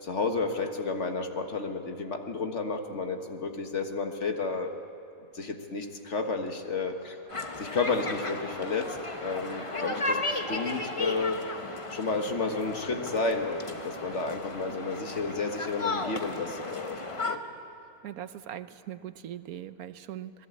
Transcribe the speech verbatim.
zu Hause oder vielleicht sogar mal in 'ner Sporthalle mit irgendwie Matten drunter macht, wo man jetzt wirklich selbst wenn man fällt, da sich jetzt nichts körperlich äh, sich körperlich nicht wirklich verletzt, ähm, könnte das bestimmt, äh, schon mal schon mal so 'n Schritt sein, dass man da einfach mal in so 'ner sicheren sehr sicheren Umgebung das, äh, ausprobiert. Ja, das ist eigentlich 'ne gute Idee, weil ich schon